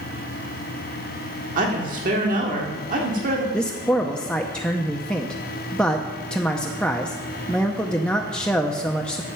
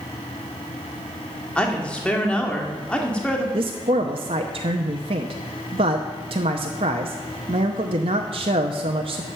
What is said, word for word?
I can spare an hour. I can spare them. This horrible sight turned me faint, but, to my surprise, my uncle did not show so much